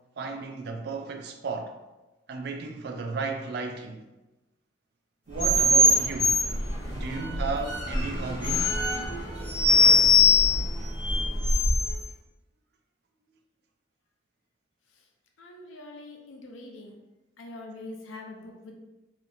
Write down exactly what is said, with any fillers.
finding the perfect spot and waiting for the right lighting. What about you? Do you have any hobbies? I'm really into reading. I always have a book with